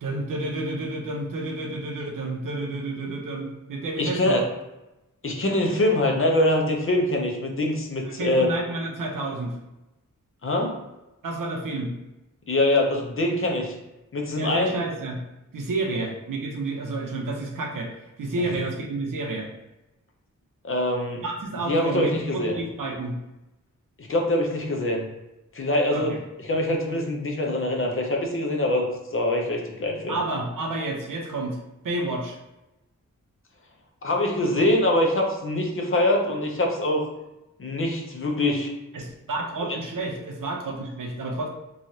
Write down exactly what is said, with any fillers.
Ich kenne, ich kenne den Film halt, ne? Weil halt den Film kenne ich mit Dings, mit. Okay, äh, Nightmare zweitausend. Hä? Das war der Film. Ja, ja, also den kenne ich. Mit diesem ja, einen. Die Serie. Mir geht's um die. Also, Entschuldigung, das ist Kacke. Die Serie, es geht um die Serie. Ähm, die habe ich, glaube ich, nicht gesehen. Ich glaube, die habe ich nicht gesehen. Vielleicht, also, okay. Ich kann mich halt zumindest nicht mehr daran erinnern. Vielleicht habe ich sie gesehen, aber da war ich vielleicht zu klein für. Aber, aber jetzt, jetzt kommt Baywatch. Habe ich gesehen, aber ich habe es nicht gefeiert und ich habe es auch nicht wirklich. Es war trotzdem schlecht. Es war trotzdem schlecht, aber trotzdem.